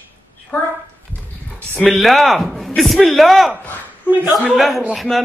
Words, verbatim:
بسم الله بسم الله بسم الله الرحمن